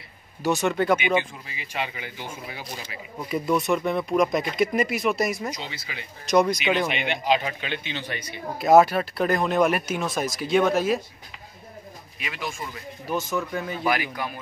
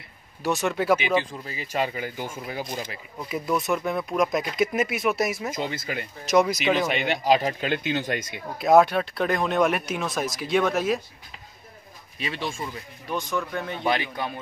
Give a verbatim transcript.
दो सौ रुपये का पूरा, सौ रुपये के चार कड़े, दो सौ रुपये का पूरा पैकेट। ओके, दो सौ रुपये में पूरा पैकेट। कितने पीस होते हैं इसमें? चौबीस कड़े। चौबीस कड़े होने हैं, आठ आठ कड़े तीनों साइज के। ओके, आठ आठ कड़े होने वाले हैं तीनों साइज के। ये बताइए, ये भी दो सौ रुपये। दो सौ रुपये में ये बारीक काम